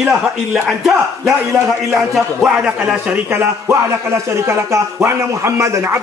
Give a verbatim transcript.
إله إلا أنت لا إله إلا أنت وحدك لا شريك له وحدك لا شريك لك وأن محمدا عبدك